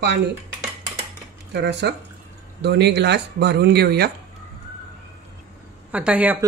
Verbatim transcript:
पाणी तर असं दोन्ही ग्लास भरून घेऊया। आता हे आपलं